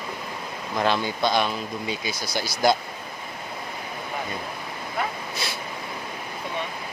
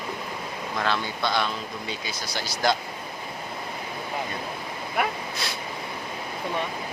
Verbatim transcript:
Marami pa ang dumi kaysa sa isda. Yan.